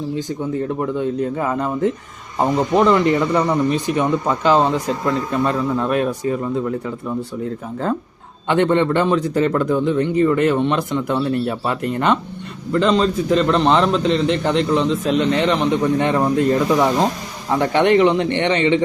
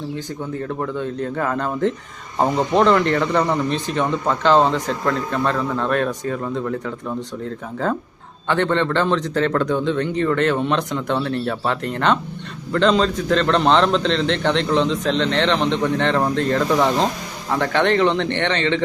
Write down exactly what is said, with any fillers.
Music வந்து எடுபடுதோ இல்லையோங்க, ஆனால் வந்து அவங்க போட வேண்டிய இடத்துல வந்து அந்த மியூசிக்கை வந்து பக்காவாக வந்து செட் பண்ணியிருக்க மாதிரி வந்து நிறைய ரசிகர்கள் வந்து வெளித்தடத்தில் வந்து சொல்லியிருக்காங்க. அதே போல் விடாமுயற்சி திரைப்படத்தை வந்து வெங்கியுடைய விமர்சனத்தை வந்து நீங்கள் பார்த்தீங்கன்னா, விடாமுயற்சி திரைப்படம் ஆரம்பத்திலிருந்தே கதைக்குள்ளே வந்து செல்ல நேரம் வந்து கொஞ்சம் நேரம் வந்து எடுத்ததாகும். அந்த கதைகள் வந்து நேரம் எடுக்க